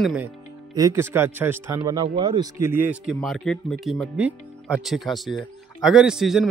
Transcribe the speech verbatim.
में एक इसका अच्छा स्थान बना हुआ है और इसके लिए इसकी मार्केट में कीमत भी अच्छी खासी है। अगर इस सीजन में